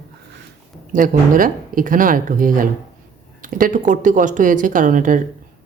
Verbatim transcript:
দেখো বন্ধুরা এখানেও আরেকটা হয়ে গেল। এটা একটু করতে কষ্ট হয়েছে কারণ এটার